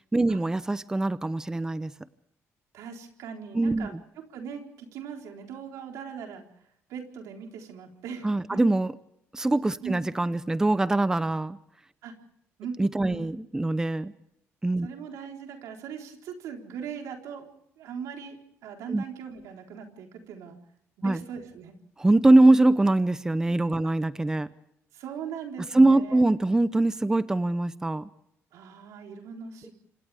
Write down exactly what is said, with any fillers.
目にも優しくなるかもしれないです。確かに、なんかうん。よくね、聞きますよね。動画をだらだらベッドで見てしまって。はい。あ、でも、すごく好うん。きな時間ですね。動画だらだら、あ、うん。み見たいので、うん。それも大事だから、それしつつグレーだとあんまり、あ、だうん。んだん興味がなくなっていくっていうのはベはい。ストですね。ほんとに面白くないんですよね、色がないだけで。あ、そうなんですスマートフォね。ンってほんとにすごいと思いました。ああ、色のし